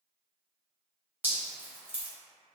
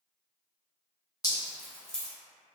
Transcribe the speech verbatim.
(no speech)